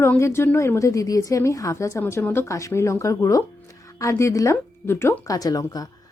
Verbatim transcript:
রঙের জন্য এর মধ্যে দিয়ে দিয়েছি আমি হাফ চা চামচের মতো কাশ্মীরি লঙ্কার গুঁড়ো আর দিয়ে দিলাম দুটো কাঁচা লঙ্কা।